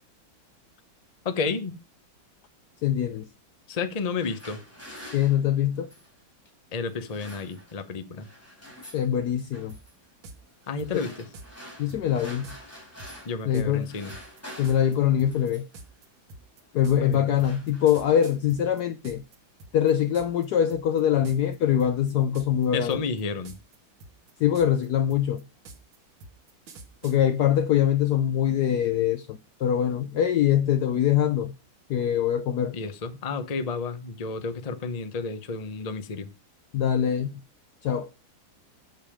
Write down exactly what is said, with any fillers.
Ok, ¿Sí entiendes? ¿sabes que no me he visto ¿Qué no te has visto? el episodio de Nagi en la película? Es buenísimo. Ah, ¿ya te lo Yo, viste? yo sí me la vi. Yo me La vi quedé a ver en por, cine. yo me la vi por un niño F L V. Pero es es Ok. bacana. Tipo, a ver, sinceramente, te reciclan mucho esas cosas del anime, pero igual son cosas muy Eso bacanas. me dijeron. Sí, porque reciclan mucho. Porque hay partes que obviamente son muy de, de eso. Pero bueno, hey, este, te voy dejando, que voy a comer. ¿Y eso? Ah, ok, baba. Yo tengo que estar pendiente, de hecho, de un domicilio. Dale, chao.